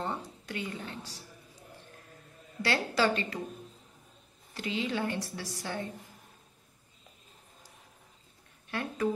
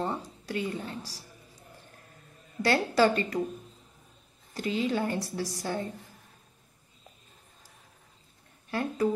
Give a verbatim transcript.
three lines. Then thirty-two, three lines this side and two